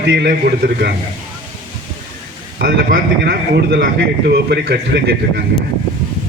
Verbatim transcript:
பட்டியலை கொடுத்துருக்காங்க. அதில் பார்த்தீங்கன்னா கூடுதலாக எட்டு வகுப்பறை கட்டிடம் கேட்டிருக்காங்க.